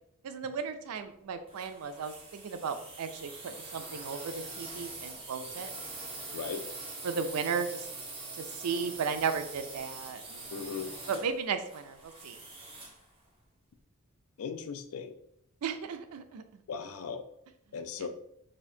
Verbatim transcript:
'Cause in the wintertime, my plan was I was thinking about actually putting something over the teepee to enclose it Right. for the winters to see, but I never did that. Mhm. But maybe next winter, we'll see. Interesting. Wow. And so